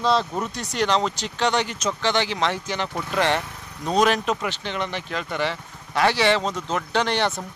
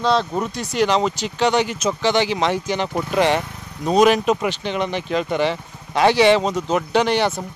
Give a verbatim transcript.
ಗುರುತಿಸಿ ನಾವು ಚಿಕ್ಕದಾಗಿ ಚೊಕ್ಕದಾಗಿ ಮಾಹಿತಿಯನ್ನು ಕೊಟ್ಟರೆ ನೂರೆಂಟು ಪ್ರಶ್ನೆಗಳನ್ನು ಕೇಳ್ತಾರೆ. ಹಾಗೆ ಒಂದು ದೊಡ್ಡನೆಯ ಸಂ